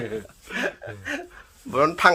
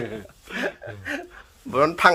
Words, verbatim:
มันพัง